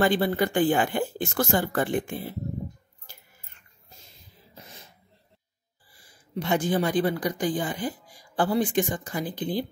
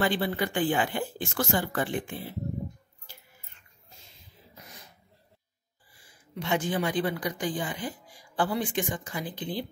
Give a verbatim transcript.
हमारी बनकर तैयार है, इसको सर्व कर लेते हैं। भाजी हमारी बनकर तैयार है। अब हम इसके साथ खाने के लिए